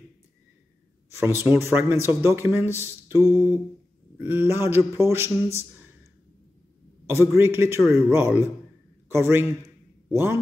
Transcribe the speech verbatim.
from small fragments of documents to larger portions of a Greek literary roll covering one